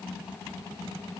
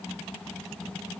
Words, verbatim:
(no speech)